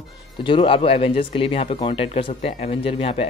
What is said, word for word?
तो जरूर आप लोग एवेंजर्स के लिए भी यहाँ पे कांटेक्ट कर सकते हैं। एवेंजर भी यहाँ पे